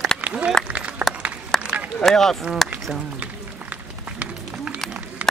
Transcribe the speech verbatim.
Allez Raph. Oh, putain.